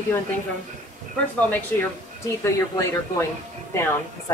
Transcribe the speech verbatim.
Doing things on. First of all, make sure your teeth of your blade are going down.